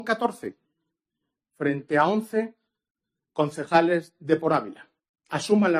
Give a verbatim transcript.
catorce frente a once concejales de por Ávila. Asuman la